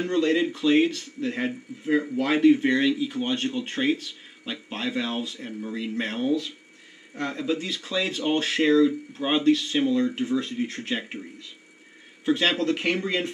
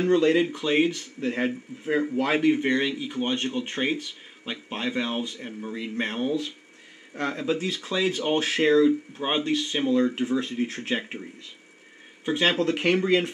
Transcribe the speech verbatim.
Unrelated clades that had very widely varying ecological traits, like bivalves and marine mammals. Uh, but these clades all shared broadly similar diversity trajectories. For example, the Cambrian